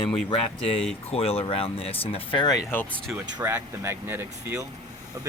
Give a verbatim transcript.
And we wrapped a coil around this, and the ferrite helps to attract the magnetic field a bit.